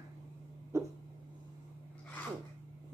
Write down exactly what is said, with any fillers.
(no speech)